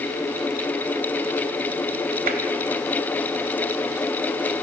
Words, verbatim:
(no speech)